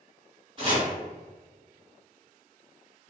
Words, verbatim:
(no speech)